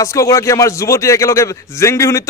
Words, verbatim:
পাঁচশ গৰাকী আমাৰ যুৱতী একেলগে জেং বিহু নৃত্য